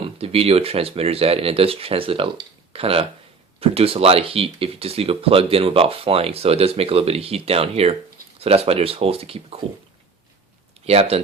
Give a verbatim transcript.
the video transmitter's at, and it does translate a kind of produce a lot of heat if you just leave it plugged in without flying. So it does make a little bit of heat down here. So that's why there's holes to keep it cool. Yeah, I've done